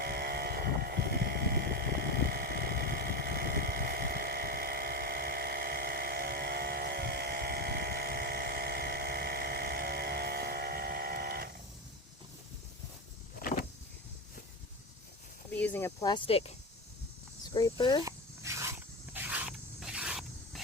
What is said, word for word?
I'll be using a plastic scraper.